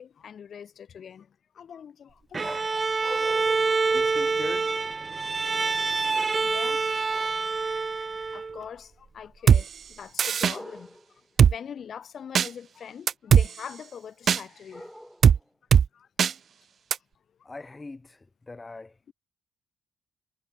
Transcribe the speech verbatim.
And you raised it again. You still here? Yeah, of course, I could. That's the problem. When you love someone as a friend, they have the power to shatter you. I hate that I